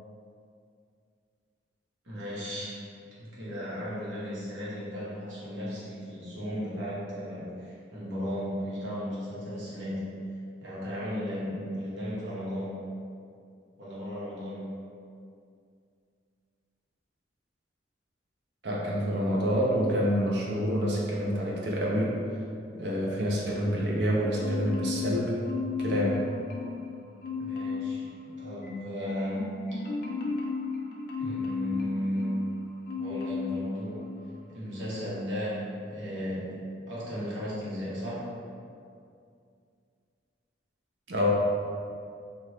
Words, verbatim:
ماشي. كده أحاول أجي السنة دي أبحث من نفسي في الزوم بتاعة البرامج، ماليش دعوة بالمسلسلات أنا السنة دي. يعني كان عامل برنامج في رمضان ولا بره رمضان؟ لا، كان في رمضان وكان مشهور والناس اتكلمت عليه كتير قوي. آه، في ناس اتكلمت بالإيجاب وناس اتكلمت بالسلب كده يعني. ماشي طب. آم، أمم، هقول لك برضو المسلسل ده آه، أكتر من خمس أجزاء صح؟ اه.